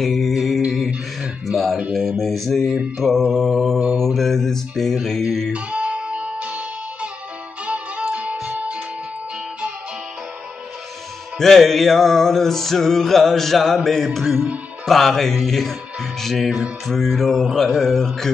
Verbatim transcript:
malgré mes épaules désespérées. Et rien ne sera jamais plus pareil. J'ai vu plus d'horreur que